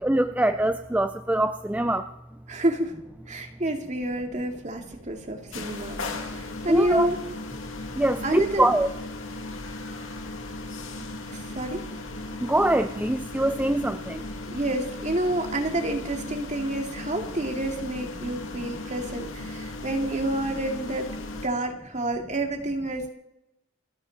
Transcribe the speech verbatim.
Look at us, philosopher of cinema. Yes, we are the philosophers of cinema. And you know, Yes, please go another. ahead. Sorry? Go ahead, please. You were saying something. Yes, you know, another interesting thing is how theaters make you feel present. When you are in the dark hall, everything is